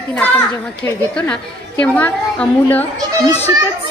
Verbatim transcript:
आपण जेव्हा खेळ घेतो ना तेव्हा मुलं निश्चितच